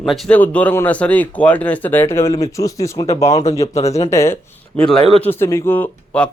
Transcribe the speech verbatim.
నచ్చితే దూరంగా ఉన్నా సరే క్వాలిటీ నచ్చితే డైరెక్ట్గా వెళ్ళి మీరు చూసి తీసుకుంటే బాగుంటుందని చెప్తాను. ఎందుకంటే మీరు లైవ్లో చూస్తే మీకు ఆ